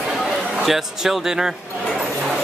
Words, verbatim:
Just chill dinner.